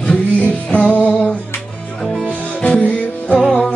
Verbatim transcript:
Free fall, free fall.